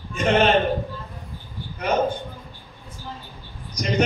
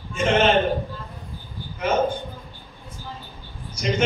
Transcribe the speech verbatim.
É verdade. Hã?